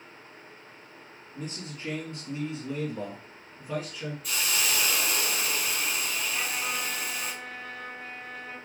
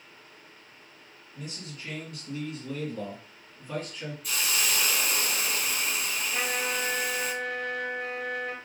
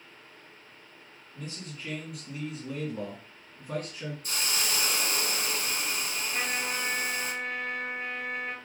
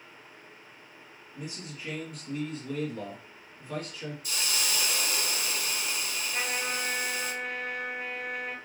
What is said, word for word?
Missus James Lees Laidlaw, Vice Chair.